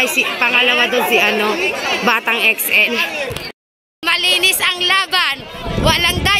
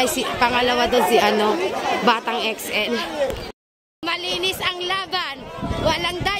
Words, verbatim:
Si, pangalawa doon si ano, Batang X L. Malinis ang laban. Walang dahil.